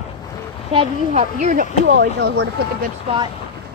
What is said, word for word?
Dad, you have you you always know where to put the good spot.